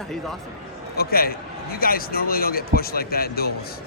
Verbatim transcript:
He's awesome. Okay, you guys normally don't get pushed like that in duels.